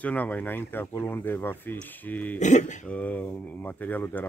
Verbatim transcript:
Mai înainte, acolo unde va fi și uh, materialul de